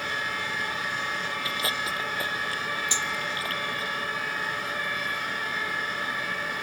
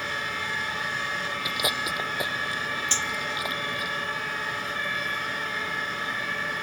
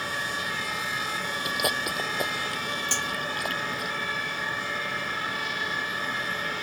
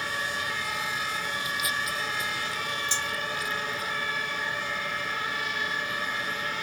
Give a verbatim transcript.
(no speech)